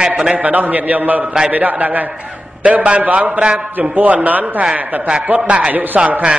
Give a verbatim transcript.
phần này và nó nhiệt nhiều mơ trai với đó đang ngay từ bàn võ ông pra chùm pua nón thà thật thà cốt đại dụ sòn khà